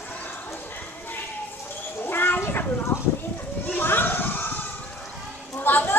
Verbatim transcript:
hai với thằng mười một mười một mười một nữa